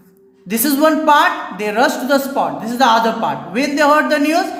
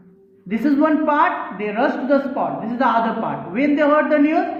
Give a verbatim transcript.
This is one part, they rushed to the spot. This is the other part. When they heard the news,